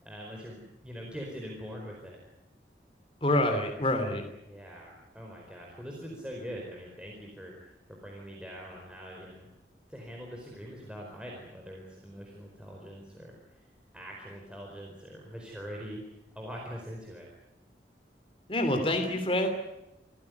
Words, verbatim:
uh, unless you're, you know, gifted and born with it. Right, right. Yeah. Oh my gosh. Well, this has been so good. I mean, thank you for, for bringing me down on how you know, to handle disagreements without fighting, whether it's emotional intelligence or actual intelligence or maturity. A lot goes into it. Yeah, well, thank you, Fred.